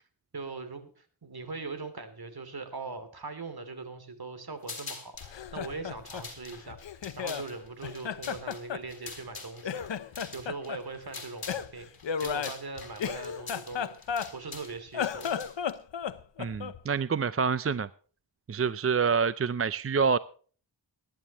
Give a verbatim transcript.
就如你会有一种感觉，就是哦，他用的这个东西都效果这么好，那我也想尝试一下，然后就忍不住就通过他的那个链接去买东西。有时候我也会犯这种毛病，结果发现买回来的东西都不是特别需要。嗯，那你购买方式呢？你是不是就是买需要？